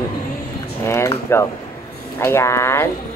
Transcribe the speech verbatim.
And go. Ayan.